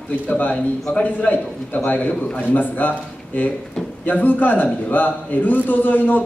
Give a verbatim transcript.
といった場合に分かりづらいといった場合がよくありますが、えー、ヤフーカーナビではルート沿いの